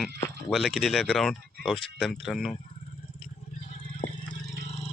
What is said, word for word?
वल्ल केलेला ग्राउंड पाहू शकता मित्रांनो.